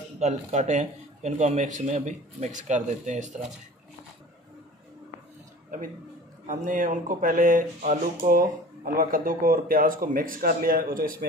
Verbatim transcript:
डाल काटे हैं, इनको हम मिक्स में अभी मिक्स कर देते हैं इस तरह से। अभी हमने उनको पहले आलू को, हलवा कद्दू को और प्याज को मिक्स कर लिया है और इसमें